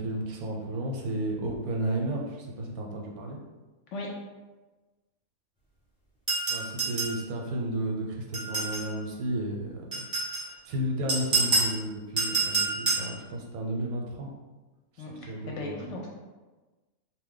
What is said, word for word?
films qui sont un peu longs, c'est Oppenheimer. Je sais pas si t'as entendu parler. Oui. Bah, c'était c'était un film de, de Christopher Nolan aussi. Et, euh, c'est le dernier film que- depuis, euh, depuis- enfin, je pense que c'était en deux mille vingt-trois. Mm. Sorti en Eh ben écoute, deux mille vingt-trois.